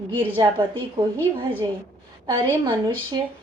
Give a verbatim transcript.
गिरजापति को ही भजे। अरे मनुष्य,